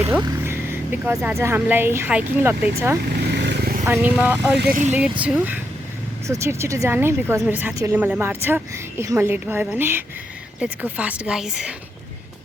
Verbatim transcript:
because आज हामीलाई hiking लाग्दैछ अनि म अलरेडी लेट छु सो छिटो छिटो जाने बिकज मेरो साथीहरूले मलाई मार्छ इफ म लेट भयो भने लेट्स गो फास्ट गाइज